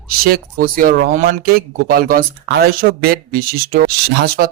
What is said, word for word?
শেখ ফজিউর রহমানকে গোপালগঞ্জ আড়াইশো বেড বিশিষ্ট হাসপাতাল